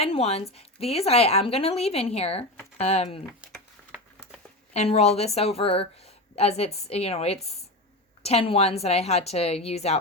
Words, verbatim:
and ones. These I am going to leave in here um, and roll this over as it's, you know, it's ten ones that I had to use out